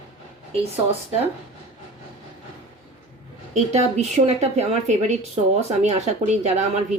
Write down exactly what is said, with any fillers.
এই সসটা, এটা ভীষণ একটা আমার ফেভারিট সস। আমি আশা করি যারা আমার